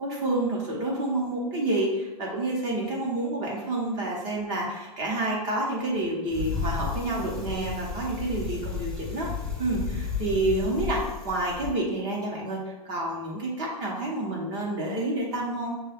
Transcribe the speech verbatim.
đối phương thực sự đối phương mong muốn cái gì và cũng như xem những cái mong muốn của bản thân và xem là cả hai có những cái điều gì hòa hợp với nhau được nè và có những cái điều gì cần điều chỉnh đó. Ừm, thì hông biết là ngoài cái việc này ra nha bạn ơi, còn những cái cách nào khác mà mình nên để ý để tâm hông?